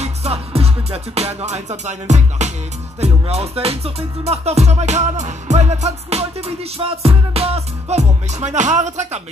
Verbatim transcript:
Ich bin der Typ, der nur einsam seinen Weg nachgeht. Der Junge aus der Inzuchtinsel macht auf Jamaikaner, weil er tanzen wollte wie die Schwarzen in den Bars. Warum ich meine Haare trägt, damit